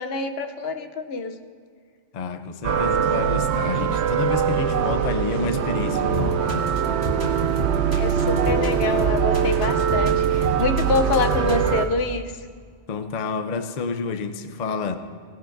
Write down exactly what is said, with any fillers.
planejei pra Floripa mesmo. Ah, com certeza tu vai gostar. A gente, toda vez que a gente volta ali é uma experiência muito boa. É super legal, eu gostei bastante. Muito bom falar com você, Luiz. Então tá, um abração, Ju. A gente se fala.